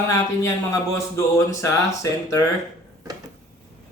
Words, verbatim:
natin yan mga boss doon sa center